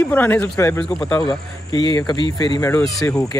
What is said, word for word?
पुराने सब्सक्राइबर्स को पता होगा कि ये कभी फेरी मेडोज से होके